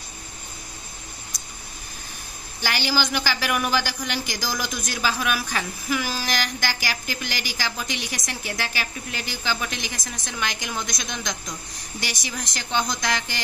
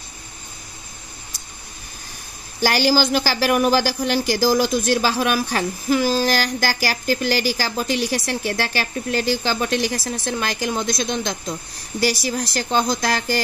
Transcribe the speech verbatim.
লাইলি মজনু কাব্যের অনুবাদক হলেন কে? দৌলত উজির বাহরাম খান। দ্য ক্যাপটিভ লেডি কাব্যটি লিখেছেন কে? দ্য ক্যাপটিভ লেডি কাব্যটি লিখেছেন হচ্ছেন মাইকেল মধুসূদন দত্ত। দেশি ভাষায় কহ তাহাকে